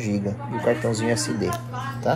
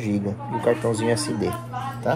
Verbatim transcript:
gigas e o cartãozinho S D.